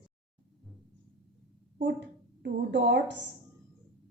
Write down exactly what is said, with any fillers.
Put two dots